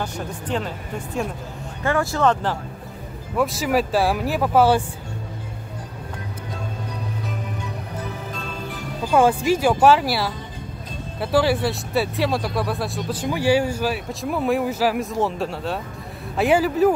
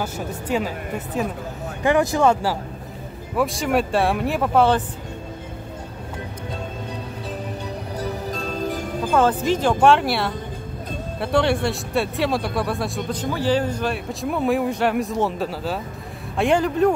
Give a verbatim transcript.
Наши, это стены, это стены. Короче, ладно. В общем, это мне попалось попалось видео парня, который, значит, тему такую обозначил, почему я уезжаю, почему мы уезжаем из Лондона, да? А я люблю